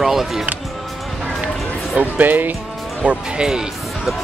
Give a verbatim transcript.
For all of you, obey or pay.